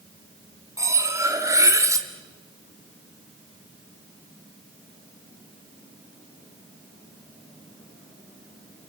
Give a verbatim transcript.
(no speech)